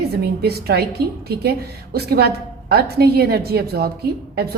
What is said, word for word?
ज़मीन पे स्ट्राइक की, ठीक है। उसके बाद अर्थ ने ये एनर्जी एब्जॉर्ब की, एब्जॉर्ब